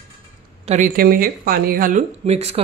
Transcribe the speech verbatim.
तर इथे मी हे पाणी घालून मिक्स